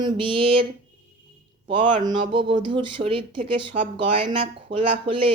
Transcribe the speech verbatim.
বিয়ের পর নববধূর শরীর থেকে সব গয়না খোলা হলে